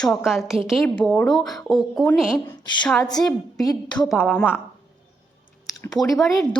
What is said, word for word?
সকাল থেকেই বড় ও কোণে সাজে বৃদ্ধ বাবা মা। পরিবারের